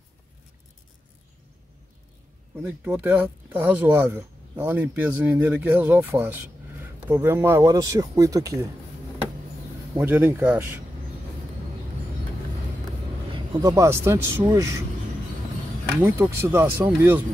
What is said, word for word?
O conector tá, tá razoável. Dá uma limpezinha nele que resolve fácil. O problema maior é o circuito aqui, onde ele encaixa. Anda bastante sujo, muita oxidação mesmo.